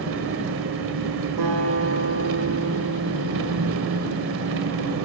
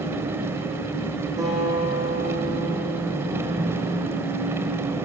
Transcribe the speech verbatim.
(no speech)